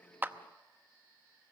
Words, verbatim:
(no speech)